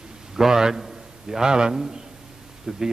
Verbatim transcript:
guard the islands to be